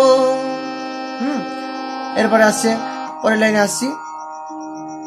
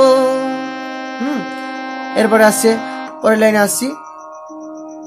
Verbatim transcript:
হুম এরপরে আসছে পরের লাইনে আসছি